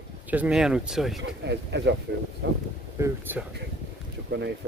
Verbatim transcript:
És ez milyen utca itt? Ez, ez a főutca. Főutca. Csak a